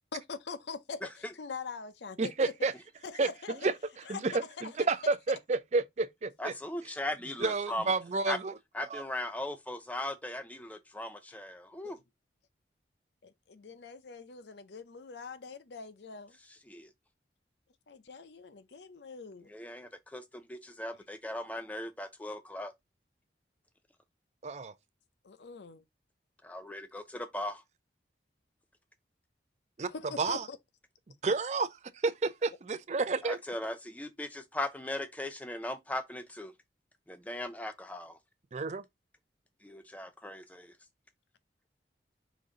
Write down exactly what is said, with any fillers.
Not I was trying to. I so child need a little no, drama. I, I've been around old folks all day. I need a little drama, child. Ooh. Then they said you was in a good mood all day today, Joe. Shit. Hey, Joe, you in a good mood. Yeah, I ain't had to cuss them bitches out, but they got on my nerves by twelve o'clock. Uh-oh. Mm-mm. I was ready to go to the bar. Not the bar? Girl! I tell her, I see you bitches popping medication and I'm popping it too. The damn alcohol. Girl? You a child crazy ass.